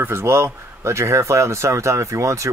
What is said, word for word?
as well. Let your hair fly out in the summertime if you want to.